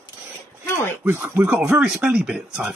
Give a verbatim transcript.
Right. We've we've got a very smelly bit, I